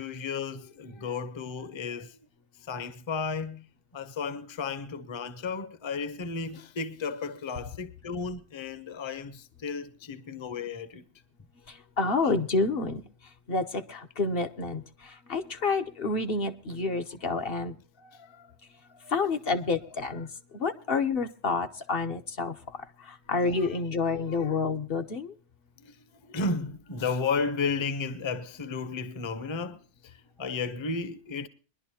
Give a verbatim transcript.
usual go-to is sci-fi, uh, so I'm trying to branch out. I recently picked up a classic Dune, and I am still chipping away at it. Oh, Dune. That's a co- commitment. I tried reading it years ago and found it a bit dense. What are your thoughts on it so far? Are you enjoying the world building? The world building is absolutely phenomenal. I agree. It's